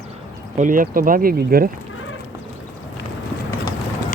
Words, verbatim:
ઓલી એક તો ભાગી ગઈ ઘરે.